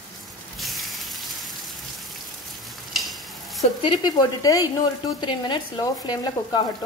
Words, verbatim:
So திருப்பி போட்டுட்டு இன்னும் ஒரு டூ த்ரீ மினிட்ஸ் லோ ஃப்ளேமில் குக் ஆகட்டும்.